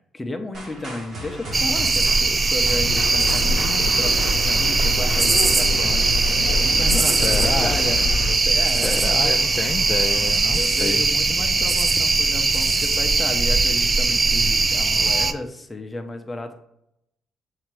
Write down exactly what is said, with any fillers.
Queria muito ir também. Deixa eu te falar, cara, que eu tô aí pensando nos próximos anos, que vai sair da próxima. Será? É, será? Eu não tenho ideia, não eu sei. Eu vejo muito mais promoção pro Japão do que pra Itália. E acredito também que a moeda seja mais barata